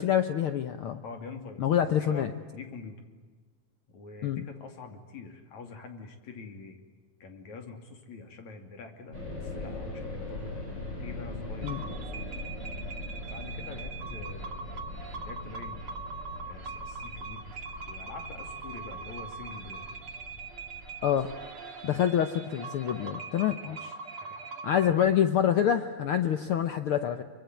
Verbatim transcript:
في لعبه شبيهه بيها اه اه بيانو فايت موجوده على التليفونات. ده دي كمبيوتر، ودي امم كانت اصعب بكتير، عاوزه حد يشتري، كان جهاز مخصوص ليه شبه الدراع كده، بس لا هو مش هتقدر تجيب انا زراير امم وماوس وكده. بعد كده لعبت لعبت باين اساسين كريد والعاب بقى ستوري بقى اللي هو سنجل بلاير. اه دخلت بقى في فكره السنجل بلاي. تمام ماشي. عايزك بقى نيجي في مره كده، انا عندي بلاي ستيشن واحد لحد دلوقتي على فكره.